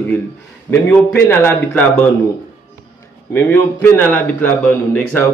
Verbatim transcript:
Même yo peine à l'habit la ban nous. Même yo peine à l'habit la ban nous.